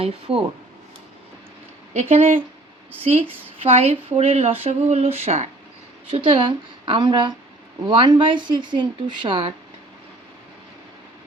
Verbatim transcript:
Four. এখানে six five ফোরের লসাগু হলো ষাট, সুতরাং আমরা ওয়ান বাই সিক্স ইন্টু ষাট